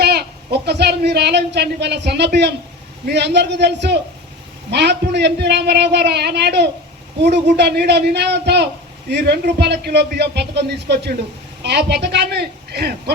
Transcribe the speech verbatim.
ఒక్కసారి మీరు ఆలోచించండి. వాళ్ళ సన్నబియ్యం మీ అందరికీ తెలుసు. మహాత్ముడు ఎన్టీ రామారావు గారు ఆనాడు కూడుగుడ్డ నీడ నినాదంతో ఈ రెండు రూపాయల కిలో బియ్యం పథకం తీసుకొచ్చిండు. ఆ పథకాన్ని